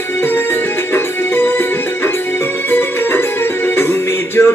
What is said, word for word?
(no speech)